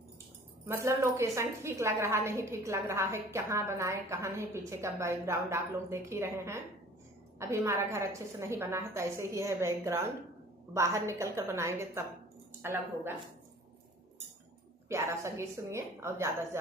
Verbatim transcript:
मतलब लोकेशन ठीक लग रहा नहीं ठीक लग रहा है, कहाँ बनाए कहाँ नहीं, पीछे का बैकग्राउंड आप लोग देख ही रहे हैं। अभी हमारा घर अच्छे से नहीं बना है तो ऐसे ही है बैकग्राउंड, बाहर निकल कर बनाएंगे तब अलग होगा। प्यारा सा गीत सुनिए और ज़्यादा से